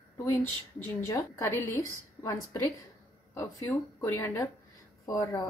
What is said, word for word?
two inch ginger, curry leaves, one sprig, a few coriander for uh,